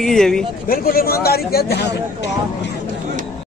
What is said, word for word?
ये भी बिल्कुल ईमानदारी के ध्यान